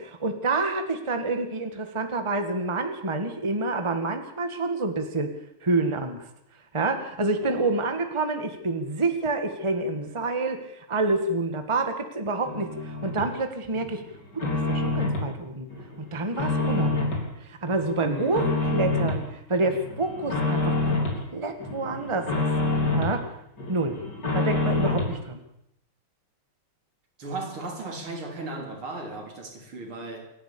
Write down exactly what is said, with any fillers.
Und da hatte ich dann irgendwie interessanterweise manchmal, nicht immer, aber manchmal schon so ein bisschen Höhenangst. Ja, also ich bin oben angekommen, ich bin sicher, ich hänge im Seil, alles wunderbar, da gibt es überhaupt nichts. Und dann plötzlich merke ich, oh, du bist ja schon ganz weit oben. Und dann war es unangenehm. Aber so beim Hochklettern, weil der Fokus einfach komplett woanders ist, ja, null. Da denkt man überhaupt nicht dran. Du hast, du hast ja wahrscheinlich auch keine andere Wahl, habe ich das Gefühl, weil